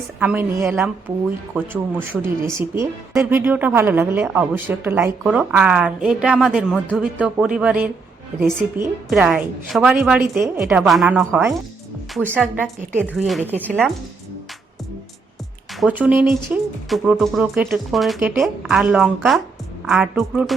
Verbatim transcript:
আমি নিয়ে এলাম পুঁই কচু মুসুরি রেসিপি। আমাদের ভিডিওটা ভালো লাগলে অবশ্যই একটা লাইক করো। আর এটা আমাদের মধ্যবিত্ত পরিবারের রেসিপি, প্রায় সবারই বাড়িতে এটা বানানো হয়। পুঁই শাকটা কেটে ধুয়ে রেখেছিলাম। কচু নিয়ে নিচ্ছি টুকরো টুকরো কেটে করে কেটে, আর লঙ্কা আর টুকরো